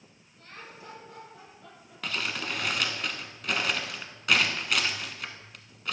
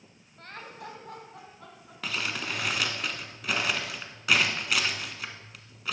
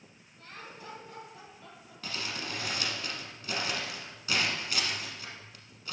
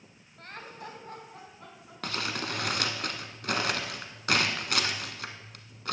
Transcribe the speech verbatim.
(no speech)